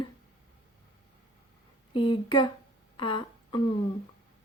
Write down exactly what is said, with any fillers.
et g à ng.